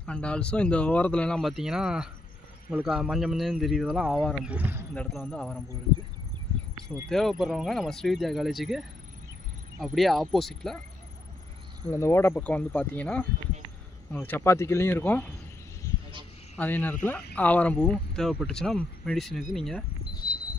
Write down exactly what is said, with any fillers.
And also இந்த ஓரத்துலலாம் பார்த்தீங்கன்னா உங்களுக்கு மஞ்சள் மஞ்சள் தெரியுறதெல்லாம் ஆவாரம்பூ. இந்த இடத்துல வந்து ஆவாரம்பூ இருக்குது. ஸோ தேவைப்படுறவங்க நம்ம ஸ்ரீவித்யா காலேஜுக்கு அப்படியே ஆப்போசிட்டில் அந்த ஓட பக்கம் வந்து பார்த்தீங்கன்னா உங்களுக்கு சப்பாத்திக்கல்லையும் இருக்கும். அதே நேரத்தில் ஆவாரம்பூவும் தேவைப்பட்டுச்சுன்னா மெடிசனுக்கு நீங்கள்